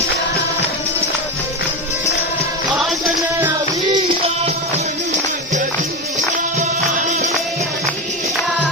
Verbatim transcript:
(no speech)